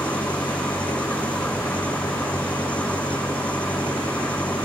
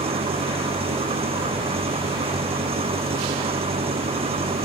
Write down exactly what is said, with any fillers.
(no speech)